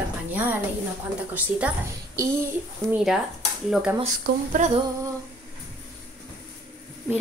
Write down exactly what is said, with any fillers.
pañales y unas cuantas cositas. Y mirad lo que hemos comprado.